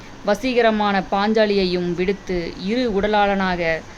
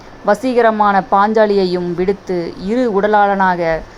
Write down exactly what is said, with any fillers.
வசீகரமான பாஞ்சாலியையும் விடுத்து இரு உடலாளனாக